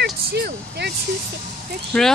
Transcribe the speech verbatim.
There are two. There are two. There are two. Really?